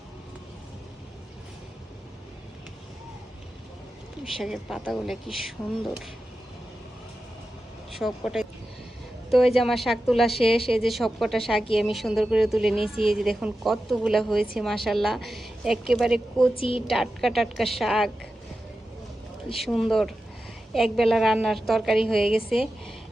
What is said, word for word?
পুঁই শাকের পাতাগুলো কি সুন্দর সবকটাই। তো এই যে আমার শাক তোলা শেষ। এই যে সবকটা শাকই আমি সুন্দর করে তুলে নিয়েছি। এই যে দেখুন কতগুলো হয়েছে মাশাল্লাহ, একেবারে কচি টাটকা টাটকা শাক, কি সুন্দর। একবেলা রান্নার তরকারি হয়ে গেছে।